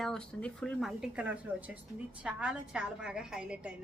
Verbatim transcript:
వస్తుంది, full multi colours లో వచ్చేస్తుంది, చాలా చాలా బాగా హైలైట్ అయింది.